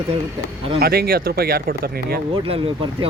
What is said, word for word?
ಅದೇ ಹತ್ತು ರೂಪಾಯಿಗೆ ಯಾರು ಕೊಡ್ತಾರೆ ನಿನಗೆ? ಹೋಟ್ಲಲ್ಲಿ ಬರ್ತೀವಿ.